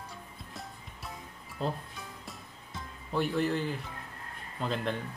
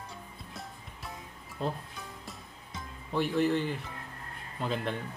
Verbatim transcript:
Oh. Oy, oy, oy. Maganda.